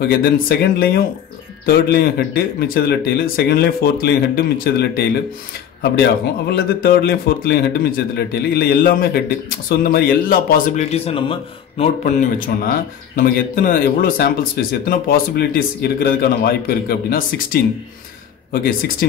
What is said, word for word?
Okay then செகண்ட்லேயும் தேர்ட்லேயும் head மிச்சத்தில் tail, செகண்ட்லேயும் ஃபோர்த்லேயும் head மிச்சத்தில் tail அப்படி ஆகும். அப்போ அல்லது தேர்ட்லேயும் ஃபோர்த்லேயும் ஹெட்டு மிச்சத்தில் டெய்லு, இல்லை எல்லாமே ஹெட்டு. ஸோ இந்த மாதிரி எல்லா பாசிபிலிட்டிஸும் நம்ம நோட் பண்ணி வச்சோன்னா நமக்கு எத்தனை எவ்வளோ சாம்பிள் ஸ்பேஸ் எத்தனை பாசிபிலிட்டிஸ் இருக்கிறதுக்கான வாய்ப்பு இருக்குது அப்படின்னா சிக்ஸ்டீன். Okay sixteen